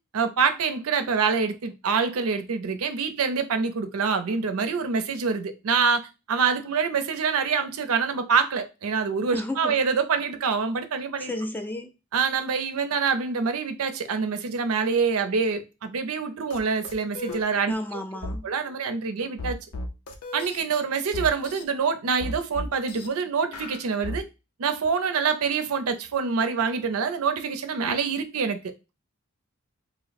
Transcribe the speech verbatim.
A part டைம்க்கு நான் இப்ப வேலை எடுத்து ஆட்கள் எடுத்துட்டு இருக்கேன். வீட்ல இருந்தே பண்ணி குடுக்கலாம் அப்டின்ற மாரி ஒரு மெசேஜ் வருது. நான் அவன் அதுக்கு முன்னாடி மெசேஜ்லாம் நெறைய அனுப்பிச்சிருக்கான். ஆனா நம்ம பார்க்கல. ஏன்னா அது ஒரு வருஷமா அவன் ஏதேதோ பண்ணிட்டு இருக்கான். அவன் பாட்டுக்கு தனியா பண்ணிட்டு சரி, இருக்கான். சரி. ஆ நம்ம இவன் தானா அப்டின்ற மாரி விட்டாச்சு. அந்த மெசேஜ்லாம் மேலேயே அப்டியே அப்டி அப்டியே விட்டுருவோம்ல. சில மெசேஜ்லாம் ஆமாமா. போல அந்த மாரி அன்ரீட்லயே விட்டாச்சு. அன்னைக்கு இந்த ஒரு மெசேஜ் வரும்போது இந்த நோட் நான் ஏதோ ஃபோன் பார்த்துட்டு இருக்கும்போது நோட்டிஃபிகேஷன் வருது. நான் ஃபோனும் நல்லா பெரிய ஃபோன் டச் ஃபோன் மாரி வாங்கிட்டனால அந்த நோட்டிஃபிகேஷன் மேலேயே இருக்கு எனக்கு.